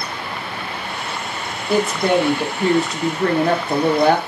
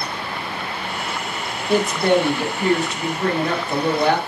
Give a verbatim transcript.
It's Betty that appears to be bringing up the little apple.